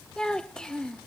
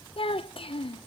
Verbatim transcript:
Lauter.